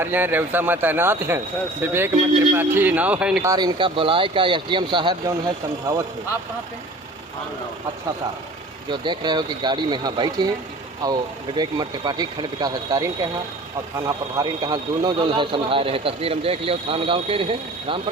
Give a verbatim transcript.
यहाँ रेवसा में तैनात हैं विवेक में त्रिपाठी नाव है इनका इनका बुलाए का एसडीएम साहब जो है समझावत है। आप कहाँ पे? अच्छा सा जो देख रहे हो कि गाड़ी में यहाँ बैठे हैं और विवेक मठ त्रिपाठी खंड विकास अधिकारी के यहाँ और थाना प्रभारी के यहाँ दोनों जो है समझा रहे। तस्वीर हम देख लियो थान गाँव के रहे राम